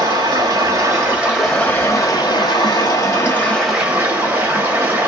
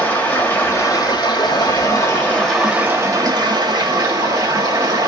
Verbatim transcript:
(no speech)